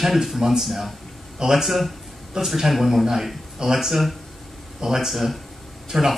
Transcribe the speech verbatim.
Pretended for months now. Alexa, let's pretend one more night. Alexa, Alexa, turn off